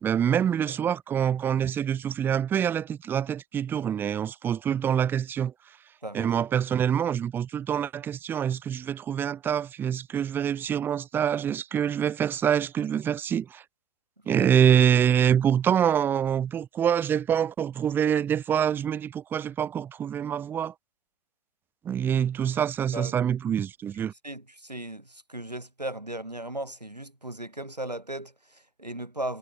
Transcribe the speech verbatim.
Ben, même le soir, quand, quand on essaie de souffler un peu, il y a la tête, la tête qui tourne et on se pose tout le temps la question. Et Pareil. moi, personnellement, je me pose tout le temps la question, est-ce que je vais trouver un taf? Est-ce que je vais réussir mon stage? Est-ce que je vais faire ça? Est-ce que je vais faire ci? Et pourtant, pourquoi j'ai pas encore trouvé, des fois, je me dis pourquoi j'ai pas encore trouvé ma voie. Et tout ça, ça, ça, Bah, ça m'épuise, je te tu jure. sais, tu sais, ce que j'espère dernièrement, c'est juste poser comme ça la tête et ne pas